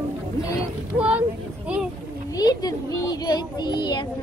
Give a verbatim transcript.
Телефон видит видео.